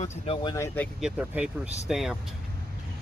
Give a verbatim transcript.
to know when they, they can get their papers stamped.